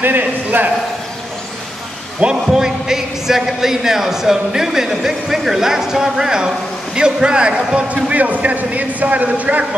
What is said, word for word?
Minutes left. one point eight second lead now. So Newman, a big quicker last time round. Neil Cragg up on two wheels, catching the inside of the track mark.